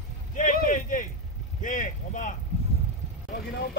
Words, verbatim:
Jay, Jay, Jay. Jay, come on. Huwag ginaupa.